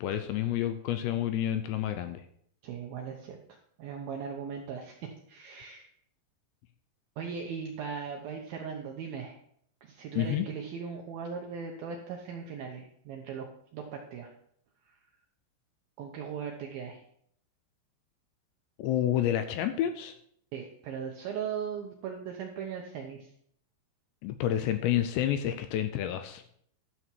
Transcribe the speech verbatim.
Por eso mismo yo considero a Mourinho dentro de los más grandes. Sí, igual es cierto. Es un buen argumento ese. Oye, y para ir cerrando, dime, si tuvierais Ujú. que elegir un jugador de todas estas semifinales, de entre los dos partidos, ¿con qué jugador te quedáis? Uh, de la Champions, Sí, pero solo por el desempeño en semis. por desempeño en semis, es que estoy entre dos.